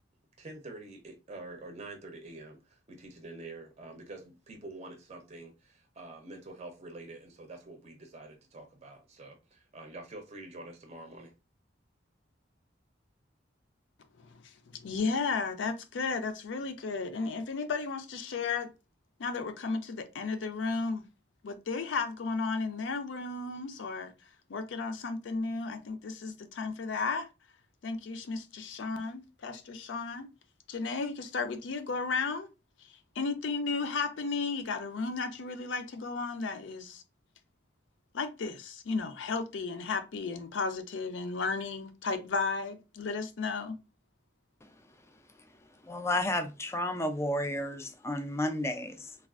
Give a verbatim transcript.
ten thirty or, or nine thirty a m We teach it in there um, because people wanted something uh, mental health related, and so that's what we decided to talk about. So um, y'all feel free to join us tomorrow morning. Yeah, that's good. That's really good. And if anybody wants to share, now that we're coming to the end of the room, what they have going on in their rooms or working on something new, I think this is the time for that. Thank you, Mister Sean, Pastor Sean. Janae, we can start with you. Go around. Anything new happening? You got a room that you really like to go on that is like this, you know, healthy and happy and positive and learning type vibe? Let us know. Well, I have Trauma Warriors on Mondays.